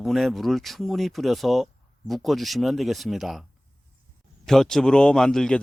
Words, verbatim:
부분에 물을 충분히 뿌려서 묶어주시면 되겠습니다. 볏짚으로 만들게